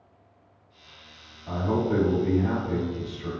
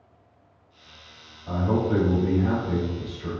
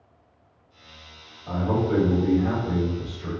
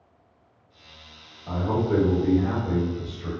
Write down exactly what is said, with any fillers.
I hope they will be happy with the street.